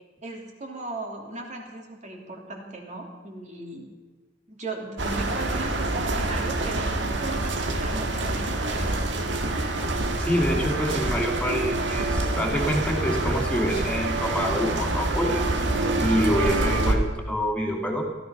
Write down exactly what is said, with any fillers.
es como una franquicia súper importante, ¿no? Y yo, yo creo que es Super Mario, pero no sé si lo has jugado. Sí, de hecho, pues el Mario Party es, haz de cuenta que es como si hubiesen tomado el Monopoly y lo hubiesen vuelto videojuego.